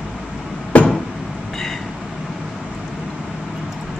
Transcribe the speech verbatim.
(no speech)